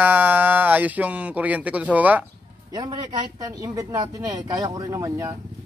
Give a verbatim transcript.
uh, ayos yung kuryente ko sa baba. Yan naman eh, kahit embed natin eh, kaya ko rin naman yan.